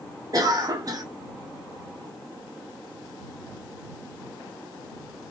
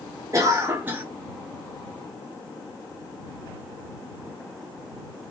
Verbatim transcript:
(no speech)